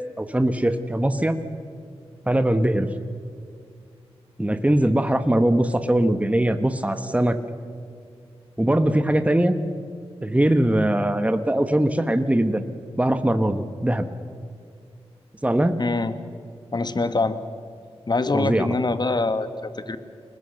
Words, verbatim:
او شرم الشيخ كمصيف، فانا بنبهر. انك تنزل بحر احمر بقى، تبص على الشعاب المرجانيه، تبص على السمك. وبرضه في حاجه تانية غير آه، غردقه وشرم الشيخ عجبتني جدا، بحر احمر برضه، دهب. تسمع عنها؟ امم انا سمعت عنه. انا عايز اقول لك ان فظيعه. انا بقى كتجربه